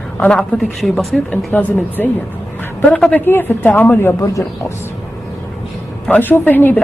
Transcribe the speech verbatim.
أنا أعطيتك شيء بسيط، أنت لازم تزين. طريقة ذكية في التعامل يا برج القوس. وأشوف هني